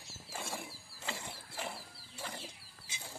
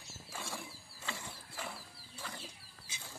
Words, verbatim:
(no speech)